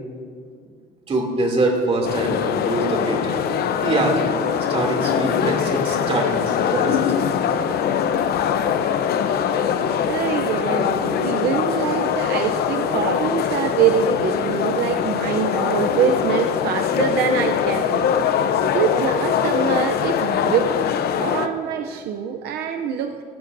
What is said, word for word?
took dessert first and use the picture. Yeah, starting sweet, let's let's start. Ice cream toppings are very good. Not like mine always melts faster than I can. This last summer, it dripped on my shoe and looked